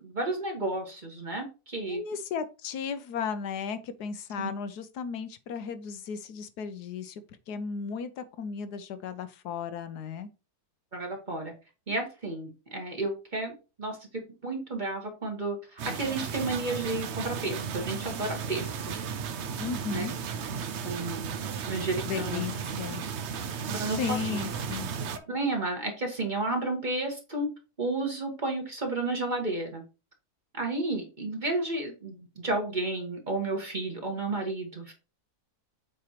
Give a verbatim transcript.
Vários negócios, né, que Iniciativa, né, que Sim. pensaram justamente para reduzir esse desperdício, porque é muita comida jogada fora, né. Jogada fora. E assim, eh, eu quero nossa, eu fico muito brava quando aqui a gente tem mania de comprar pesto, a gente adora pesto, né, Uhum. com manjericão. Delícia. Sim, sim. O problema é que, assim, eu abro um pesto, uso, ponho o que sobrou na geladeira. Aí, em vez de de alguém, ou meu filho, ou meu marido